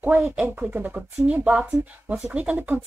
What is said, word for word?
go ahead and click on the continue button. Once you click on the continue